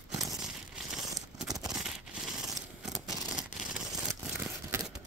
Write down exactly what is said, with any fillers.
(no speech)